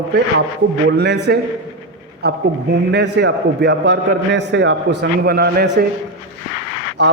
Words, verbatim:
पे आपको बोलने से, आपको घूमने से, आपको व्यापार करने से, आपको संग बनाने से